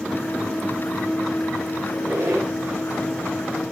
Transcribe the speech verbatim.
(no speech)